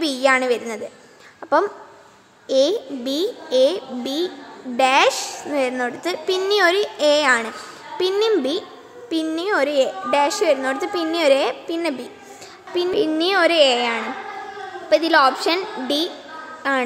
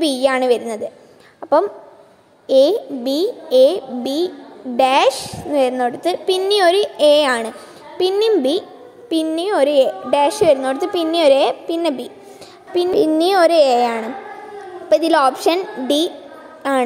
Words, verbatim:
P ആണ് വരുന്നത്. അപ്പം A B A B dash എന്ന് വരുന്നിടത്ത് പിന്നെ ഒരു എ ആണ്, പിന്നെയും ബി, പിന്നെയും ഒരു എ, ഡാഷ് വരുന്നിടത്ത് പിന്നെ ഒരു എ, പിന്നെ ബി, പിന്നെയും ഒരു എ ആണ്. അപ്പോൾ ഇതിൽ ഓപ്ഷൻ ഡി ആണ്.